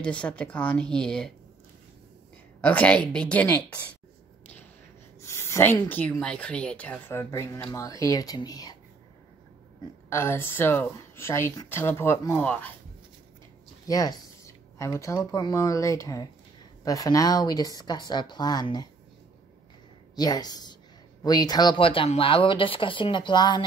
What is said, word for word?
Decepticon here. Okay, begin it. Thank you, my creator, for bringing them all here to me. Uh, so, shall you teleport more? Yes, I will teleport more later. But for now, we discuss our plan. Yes. Will you teleport them while we're discussing the plan?